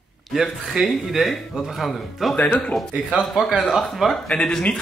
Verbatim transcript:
Je hebt geen idee wat we gaan doen, toch? Nee, dat klopt. Ik ga het pakken uit de achterbak. En dit is niet